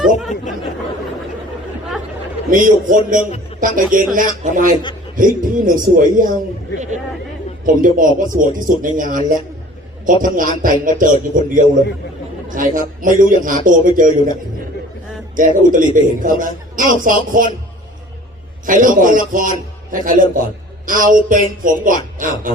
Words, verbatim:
มีอยู่คนหนึ่งตั้งแต่เย็นแล้วทำไมเฮ้ยพี่หนูสวยยังผมจะบอกว่าสวยที่สุดในงานแล้วเพราะทั้งงานแต่งมาเจิดอยู่คนเดียวเลยใช่ครับไม่รู้ยังหาตัวไม่เจออยู่นะแกก็อุตริไปเห็นเขานะอ้าวสองคนใครเริ่มก่อนละครให้ใครเริ่มก่อนเอาเป็นผมก่อนอ้าว